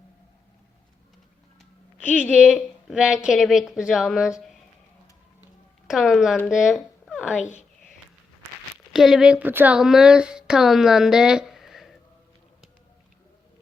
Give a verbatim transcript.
Cüce ve kelebek bıçağımız tamamlandı. Ay. Kelebek bıçağımız tamamlandı.